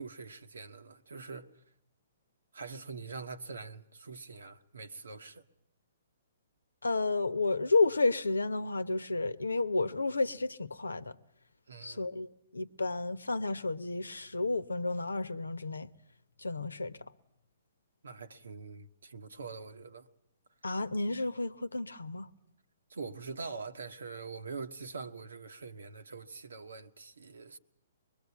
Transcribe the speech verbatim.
入睡时间的呢？就是还是说你让它自然苏醒啊？每次都是。呃，我入睡时间的话，就是因为我入睡其实挺快的，嗯，所以一般放下手机十五分钟到二十分钟之内就能睡着。那还挺挺不错的，我觉得。啊，您是会会更长吗？这我不知道啊，但是我没有计算过这个睡眠的周期的问题，